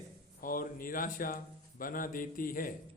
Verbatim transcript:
और निराशा बना देती है।